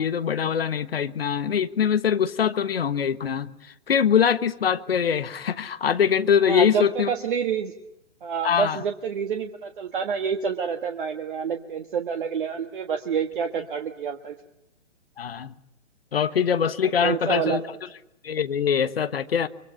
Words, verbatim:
ये तो बड़ा वाला नहीं था इतना, नहीं इतने में सर गुस्सा तो नहीं होंगे इतना। फिर बुला किस बात पे आधे घंटे तो यही सोचते हैं, असली रीज बस जब तक रीजन ही पता चलता ना यही चलता रहता है माइंड में, अलग टेंशन अलग लेवल पे, बस यही क्या क्या कांड किया अब तक। हाँ तो फिर जब असली कारण पता चला तो ऐसा था क्या।